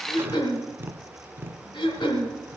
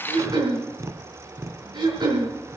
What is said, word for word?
(no speech)